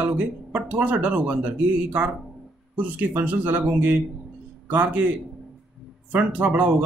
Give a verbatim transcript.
डालोगे, बट थोड़ा सा डर होगा अंदर कि ये कार कुछ उसके फंक्शंस अलग होंगे, कार के फ्रंट थोड़ा बड़ा होगा।